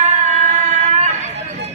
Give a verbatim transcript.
(no speech)